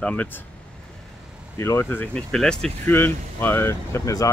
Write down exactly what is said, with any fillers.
damit die Leute sich nicht belästigt fühlen, weil ich habe mir